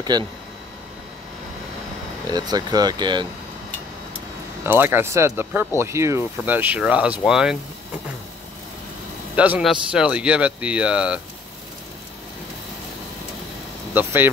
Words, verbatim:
cooking. It's a cooking. Now, like I said, the purple hue from that Shiraz wine doesn't necessarily give it the uh, the flavor